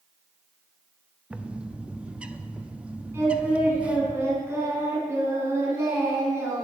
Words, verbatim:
Every